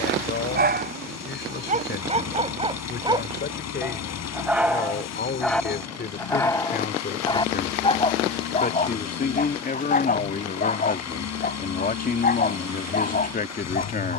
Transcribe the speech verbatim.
dog useless attention, which on such occasions Paul always gives to the prudent counsel of friendship. But she was thinking ever and always of her husband and watching the moment of his expected return.